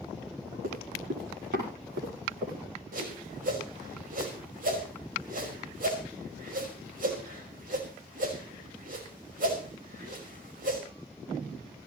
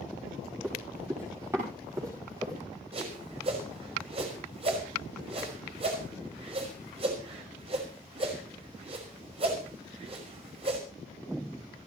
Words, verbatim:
(no speech)